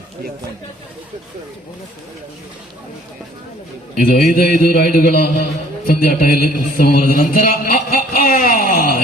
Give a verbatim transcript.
ಇದು ಐದೈದು ರೈಡುಗಳ ಪಂದ್ಯಾಟ ಇಲ್ಲಿ ಸಮೂಹದ ನಂತರ